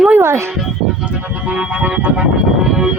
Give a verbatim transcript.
Vay vay.